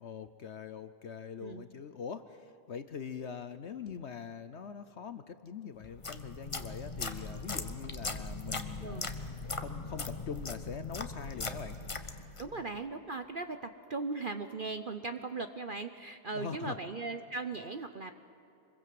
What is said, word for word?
Ô kê, ô kê luôn á Ừm. chứ. Ủa, vậy thì, ờ, nếu như mà nó nó khó mà kết dính như vậy trong thời gian như vậy á, thì, ờ, ví dụ như là mình, ờ, Ừ. không không tập trung là sẽ nấu sai liền hả bạn? Đúng rồi bạn, đúng rồi, cái đó phải tập trung là một ngàn phần trăm công lực nha bạn. Ừ, chứ mà bạn, ơ, xao nhãng hoặc là